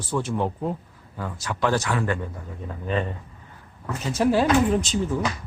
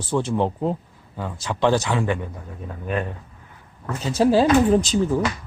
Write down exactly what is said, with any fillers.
소주 먹고 어, 자빠져 자는 데입니다. 여기는. 예. 괜찮네. 뭐 이런 취미도.